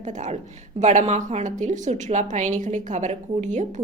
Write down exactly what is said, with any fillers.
வடமாகாணத்தில் சுற்றுலா பயணிகளை கவரக்கூடிய